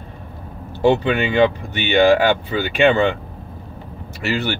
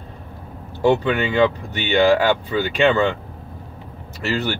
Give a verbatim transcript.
opening up the uh, app for the camera, I usually